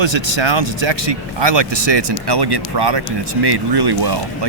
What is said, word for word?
As it sounds, it's actually, I like to say it's an elegant product and it's made really well. Like